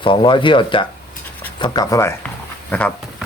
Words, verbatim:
สองร้อยเที่ยวจะเท่ากับเท่าไหร่นะครับ